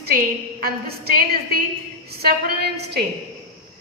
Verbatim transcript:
stain, and the stain is the Safranin stain.